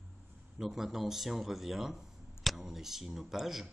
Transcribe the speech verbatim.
Donc maintenant, si on revient, on a ici nos pages.